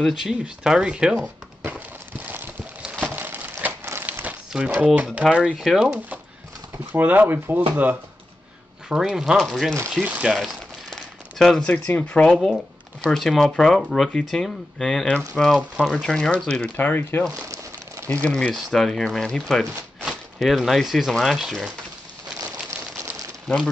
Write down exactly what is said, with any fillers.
the Chiefs, Tyreek Hill. So we pulled the Tyreek Hill. Before that, we pulled the Kareem Hunt. We're getting the Chiefs guys. twenty sixteen Pro Bowl, first team All-Pro, rookie team, and N F L punt return yards leader, Tyreek Hill. He's going to be a stud here, man. He played, he had a nice season last year. Number